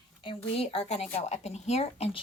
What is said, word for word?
And we are going to go up in here and